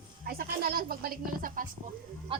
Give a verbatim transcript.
Ay, saka na lang, pagbalik na lang sa Pasko. At